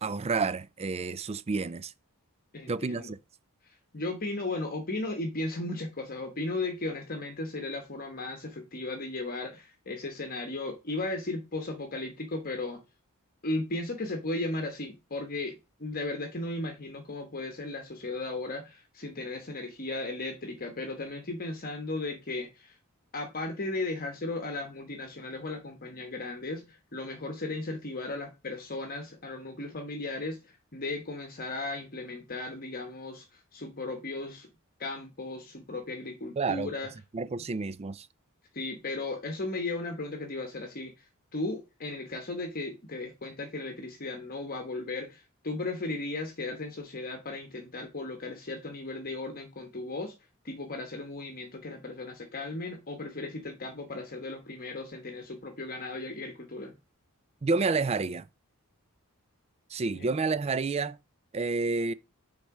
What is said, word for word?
ahorrar eh, sus bienes. ¿Qué opinas de Entiendo. eso? Yo opino, bueno, opino y pienso muchas cosas. Opino de que honestamente sería la forma más efectiva de llevar ese escenario. Iba a decir post-apocalíptico, pero y pienso que se puede llamar así, porque de verdad es que no me imagino cómo puede ser la sociedad ahora sin tener esa energía eléctrica, pero también estoy pensando de que aparte de dejárselo a las multinacionales o a las compañías grandes, lo mejor sería incentivar a las personas, a los núcleos familiares, de comenzar a implementar, digamos, sus propios campos, su propia Claro, agricultura. cocinar por sí mismos. Sí, pero eso me lleva a una pregunta que te iba a hacer así. Tú, en el caso de que te des cuenta que la electricidad no va a volver, ¿tú preferirías quedarte en sociedad para intentar colocar cierto nivel de orden con tu voz, tipo para hacer un movimiento que las personas se calmen, o prefieres irte al campo para ser de los primeros en tener su propio ganado y agricultura? Yo me alejaría. Sí, yo me alejaría. eh,